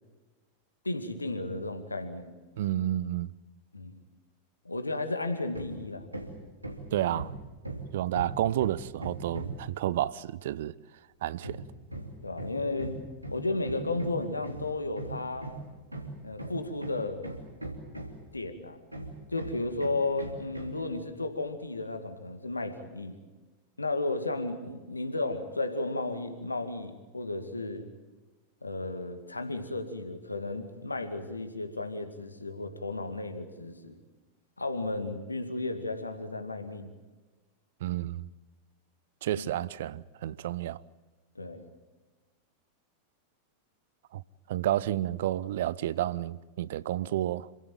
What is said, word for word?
定期定额的这种概念。嗯嗯嗯。嗯，我觉得还是安全第一啦。对啊，希望大家工作的时候都能够保持就是安全。对吧？因为我觉得每个工作好像都有它呃付出的点啊。就比如说，嗯，如果你是做工地的那种，可能是卖体力。那如果像您这种在做贸易、贸易或者是呃产品设计的，可能卖的是一些专业知识或头脑内的知识。啊，我们运输业比较像是在卖命。嗯，确实安全很重要。对。好，很高兴能够了解到你你的工作